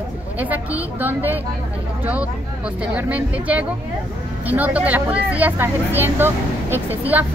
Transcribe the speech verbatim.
Es aquí donde yo posteriormente llego y noto que la policía está ejerciendo excesiva